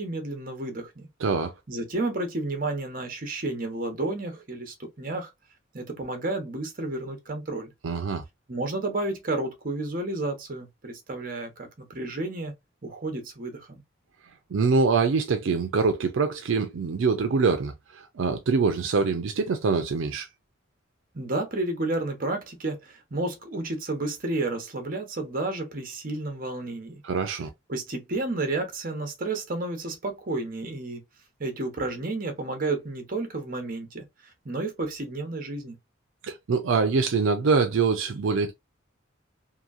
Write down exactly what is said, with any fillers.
и медленно выдохни. Так. Затем обрати внимание на ощущения в ладонях или ступнях. Это помогает быстро вернуть контроль. Ага. Можно добавить короткую визуализацию, представляя, как напряжение уходит с выдохом. Ну, а есть такие короткие практики, м, делать регулярно. А, тревожность со временем действительно становится меньше? Да, при регулярной практике мозг учится быстрее расслабляться даже при сильном волнении. Хорошо. Постепенно реакция на стресс становится спокойнее, и эти упражнения помогают не только в моменте, но и в повседневной жизни. Ну, а если иногда делать более